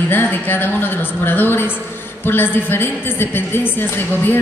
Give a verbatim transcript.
de cada uno de los moradores, por las diferentes dependencias de gobierno.